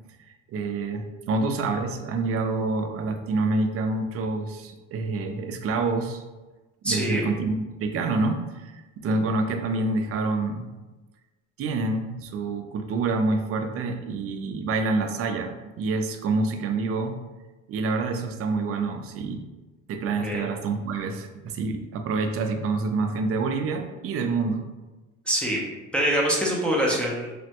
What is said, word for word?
Eh, como tú sabes, han llegado a Latinoamérica muchos eh, esclavos desde el Sí, continente africano, ¿no? Entonces, bueno, aquí también dejaron, tienen su cultura muy fuerte y bailan la saya, y es con música en vivo, y la verdad eso está muy bueno si te planeas quedar hasta un jueves, así aprovechas y conoces más gente de Bolivia y del mundo. sí, pero digamos que su población